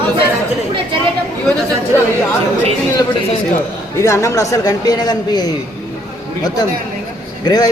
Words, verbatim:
ఇవి అన్నంలో అసలు కనిపించనే కనిపించాయి మొత్తం గ్రేవ్